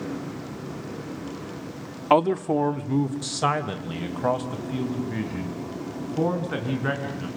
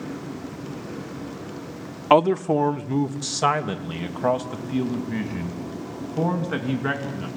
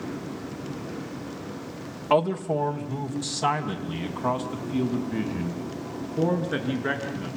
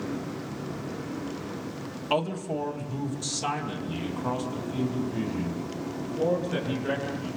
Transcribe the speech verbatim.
Other forms moved silently across the field of vision, forms that he recognized.